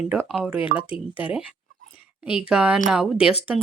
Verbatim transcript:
ಅವರು ಎಲ್ಲ ತಿಂತಾರೆ. ಈಗ ನಾವು ದೇವಸ್ಥಾನ